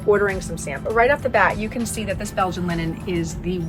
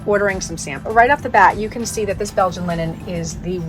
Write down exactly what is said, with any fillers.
ordering some samples. Right off the bat, you can see that this Belgian linen is the